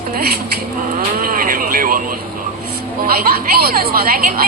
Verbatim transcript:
I can play one one. Oh, I can play.